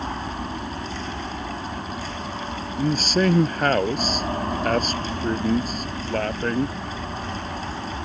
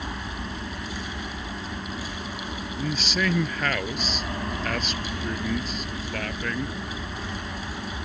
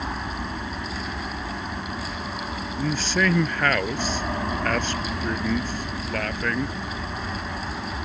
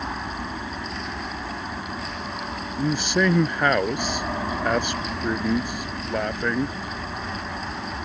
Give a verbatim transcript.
In the same house? Asked Prudence, laughing.